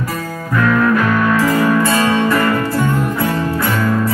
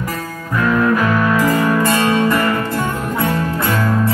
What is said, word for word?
(no speech)